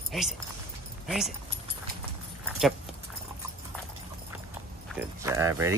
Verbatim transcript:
Where is it? Where is it? Jump. Good job. Ready?